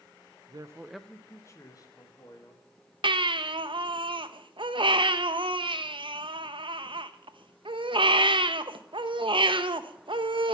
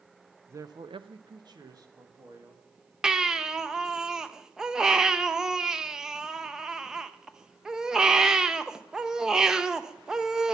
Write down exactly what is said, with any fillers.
Therefore, every creature is corporeal.